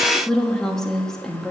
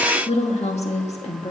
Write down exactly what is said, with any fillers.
little houses and